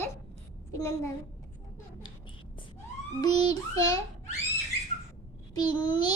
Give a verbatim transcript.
പിന്നെന്താണ് ബീഡ്സ് പിന്നെ